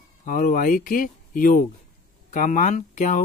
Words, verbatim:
और y के योग का मान क्या होगा?